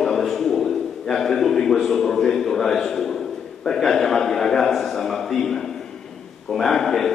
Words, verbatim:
alle scuole e ha creduto in questo progetto RAI Scuola. Perché ha chiamato i ragazzi stamattina, come anche